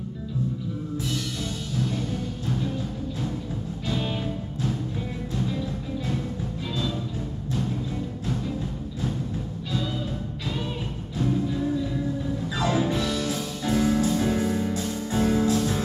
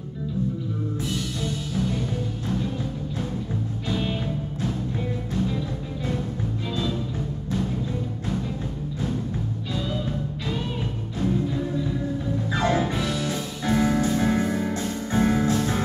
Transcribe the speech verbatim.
(no speech)